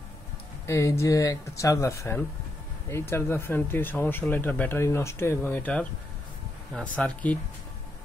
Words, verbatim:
এই যে একটা চার্জার ফ্যান, এই চার্জার ফ্যানটির সমস্যা হলো এটা ব্যাটারি নষ্ট এবং এটার সার্কিট